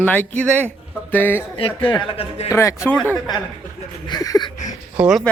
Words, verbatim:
Nike ਦੇ ਤੇ ਇੱਕ ਟਰੈਕ ਸੂਟ ਹੋਰ